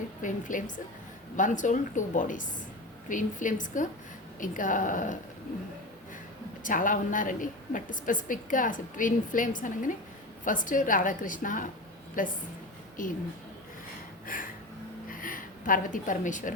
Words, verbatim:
Twin flames, one soul two bodies. Twin ఫ్లేమ్స్కు ఇంకా చాలా ఉన్నారండి, బట్ స్పెసిఫిక్గా అసలు ట్విన్ ఫ్లేమ్స్ అనగానే ఫస్ట్ రాధాకృష్ణ ప్లస్ ఈ పార్వతీ పరమేశ్వర్